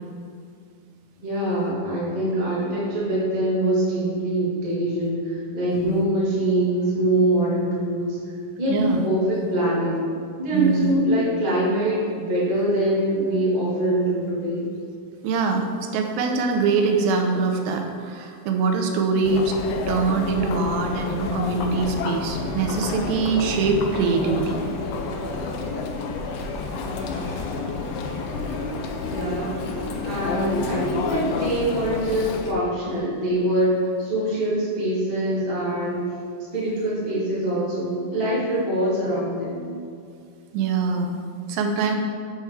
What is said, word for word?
Yeah, I think architecture back then was deeply intelligent, like no machines, no modern tools, yet Yeah. perfect planning. They Mm. understood like climate better than we often do today. Yeah, step wells are a great example of that. The water storage turned into art and you know community space. Necessity shaped creativity. Yeah, and I think that they weren't just functional, they were social spaces and spiritual spaces also. Life revolves around them. Yeah. Sometimes